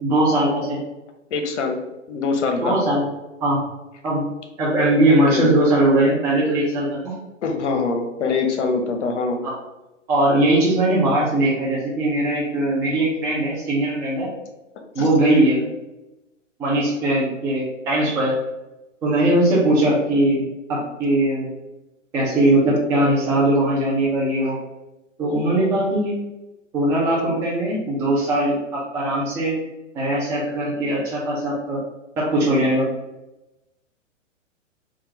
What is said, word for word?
दो साल से। एक साल, दो साल का। दो साल, हाँ। अब अब ये मास्टर दो साल हो गए, पहले तो एक साल का था। हाँ हाँ, पहले एक साल होता था, हाँ। हाँ। और यही चीज मैंने बाहर से देखा है, जैसे कि मेरा एक मेरी एक फ्रेंड है, सीनियर फ्रेंड है, वो गई है मनीष पे ये टाइम्स पर। तो मैंने उससे पूछा कि आपके कैसे, मतलब क्या हिसाब है वहां जाने का, ये वो। तो उन्होंने कहा कि सोलह लाख रुपए में दो साल आप आराम से रह सेट करके अच्छा खासा आपका सब कुछ हो जाएगा।